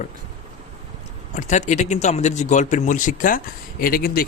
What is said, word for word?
অর্থাৎ এটা কিন্তু আমাদের যে গল্পের মূল শিক্ষা, এটা কিন্তু